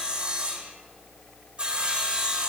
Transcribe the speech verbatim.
(no speech)